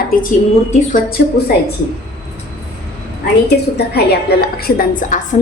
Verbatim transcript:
मातेची मूर्ती स्वच्छ पुसायची आणि इथे सुद्धा खाली आपल्याला अक्षदांचं आसन